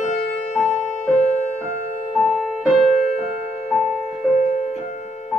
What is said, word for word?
(no speech)